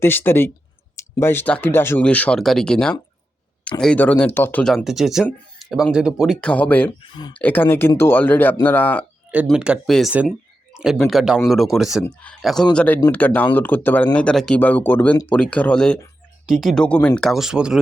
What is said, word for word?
তেইশ তারিখ ভাই চাকরিটা আসলে সরকারি কিনা এই ধরনের তথ্য জানতে চেয়েছেন। এবং যেহেতু পরীক্ষা হবে এখানে কিন্তু অলরেডি আপনারা অ্যাডমিট কার্ড পেয়েছেন, অ্যাডমিট কার্ড ডাউনলোডও করেছেন। এখনও যারা অ্যাডমিট কার্ড ডাউনলোড করতে পারেন নাই তারা কীভাবে করবেন, পরীক্ষার হলে কী কী ডকুমেন্ট কাগজপত্র